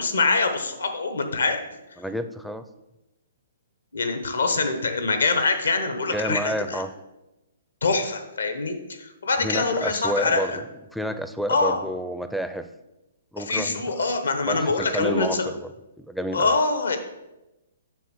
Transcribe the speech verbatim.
بص معايا يا ابو الصحاب اهو، ما انت قاعد. انا جبت خلاص. يعني انت خلاص، يعني انت ما جاي معاك، يعني انا بقول لك جاي معاك اه. تحفه، فاهمني. وبعد كده هنروح يا صاحبي اسواق برضه، في هناك اسواق برضه اه ومتاحف. ممكن في نروح سوق، متحف اه ما انا ما انا متحف بقول لك الفن اهو المعاصر ننزل. برضه يبقى جميل قوي. اه